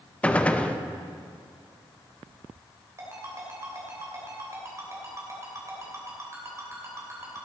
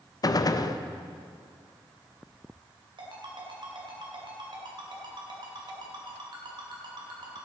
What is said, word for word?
(no speech)